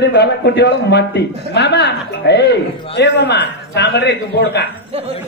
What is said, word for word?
Karena kunci orang mati. Mama, hey, eh mama, sama deh itu borka.